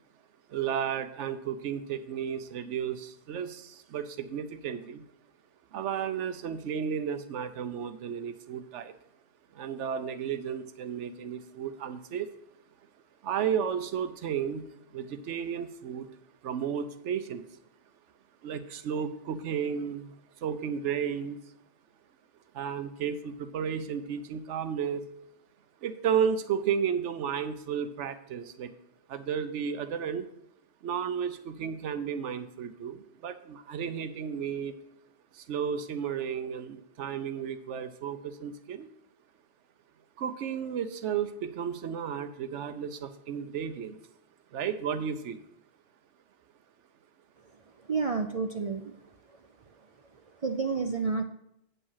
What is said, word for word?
Lard and cooking techniques reduce risk but significantly. Awareness and cleanliness matter more than any food type, and uh, negligence can make any food unsafe. I also think vegetarian food promotes patience, like slow cooking, soaking grains, and careful preparation, teaching calmness. It turns cooking into mindful practice. Like other the other end, non-veg cooking can be mindful too, but marinating meat, slow simmering, and timing require focus and skill. Cooking itself becomes an art regardless of ingredients, right? What do you feel? Yeah, totally. Cooking is an art